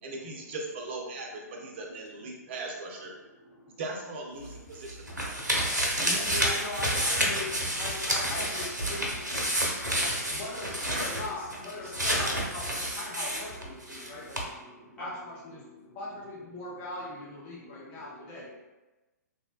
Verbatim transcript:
And if he's just below average, but he's an elite pass rusher, that's called losing position. Pass rushing is more value in the league right now today.